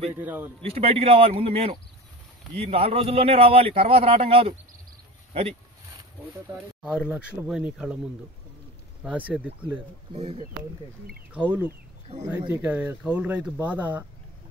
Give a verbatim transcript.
List బయటికి రావాలి ముందు మెయిన్ ఈ నాలుగు రోజుల్లోనే రావాలి, తర్వాత రావడం కాదు. అది ఆరు లక్షలు పోయినాయి కళ్ళ ముందు, రాసే దిక్కు లేదు. కౌలు రైతు కౌలు రైతు బాధ